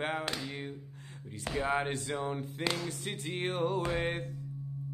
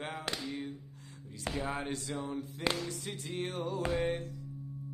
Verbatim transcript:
about you, but he's got his own things to deal with.